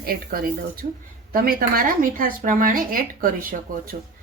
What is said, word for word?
Add કરી દઉં છું. તમે તમારા મીઠાશ પ્રમાણે એડ કરી શકો છો.